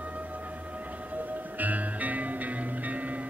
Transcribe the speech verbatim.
(no speech)